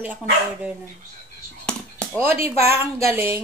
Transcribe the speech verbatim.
Ako na order na. Oh, di ba ang galing?